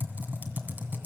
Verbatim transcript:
(no speech)